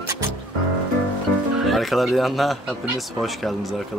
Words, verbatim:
Arkalarda yanına hepiniz hoş geldiniz arkadaşlar.